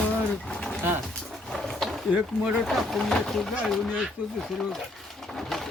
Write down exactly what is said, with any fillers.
तर हां एक मर टाकून येतो जाळून यायचं दुसरं